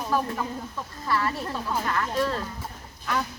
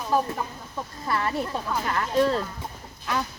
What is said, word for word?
ตบกับตบขาดิตบขาเออเอา